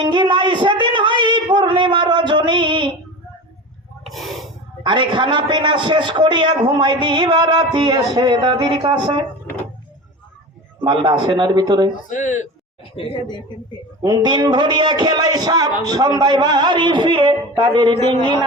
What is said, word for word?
নাই সেদিন হয় পূর্ণিমা রজনী আরে খানা পিনা শেষ করিয়া ঘুমাই দিবা রাতি এসে দাদির কাছে মালটা আসে নার ভিতরে দিন ভরিয়া খেলাই সাপ সন্ধ্যায় বাড়ি ফিরে তাদের ডিঙ্গি